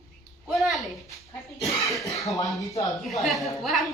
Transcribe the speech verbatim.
कोण आले वांगीचं अजून